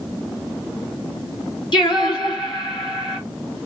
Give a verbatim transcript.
You're